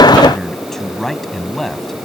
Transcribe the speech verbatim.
compared to right and left